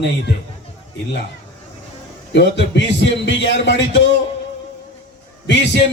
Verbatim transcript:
ಇದೆ ಇಲ್ಲ. ಇವತ್ತು ಬಿ ಸಿ ಎಂ ಬಿಗೆ ಯಾರು ಮಾಡಿದ್ದು? B C M